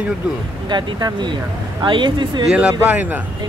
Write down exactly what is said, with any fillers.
YouTube. Gatita mía. Ahí estoy subiendo. ¿Y en la video. página?